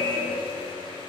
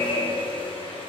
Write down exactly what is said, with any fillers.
(no speech)